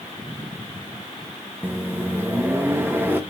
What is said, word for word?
(no speech)